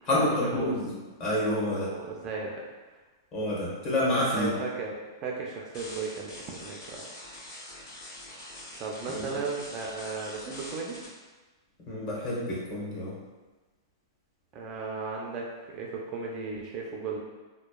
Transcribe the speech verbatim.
حرب الكرموز، ايوه هو ده. ازاي بقى؟ هو ده طلع معاه ايوه فيه. فاكر فاكر شخصية بوي كانت هناك آه. طب مثلا آه بتحب الكوميدي؟ مم، بحب الكوميدي اه. آه عندك ايه في الكوميدي شايفه جولد؟